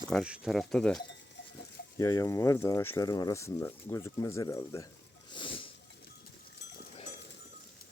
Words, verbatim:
Karşı tarafta da yayan var da ağaçların arasında gözükmez herhalde.